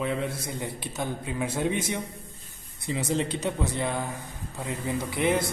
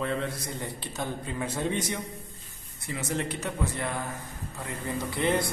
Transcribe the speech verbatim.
Voy a ver si se le quita el primer servicio. Si no se le quita, pues ya para ir viendo qué es.